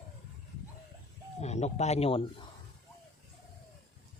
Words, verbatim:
นกปลาโยน